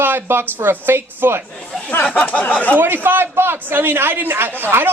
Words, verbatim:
Five bucks for a fake foot. Forty-five bucks. I mean, I didn't. I, I don't.